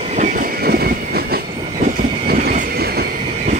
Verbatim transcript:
(no speech)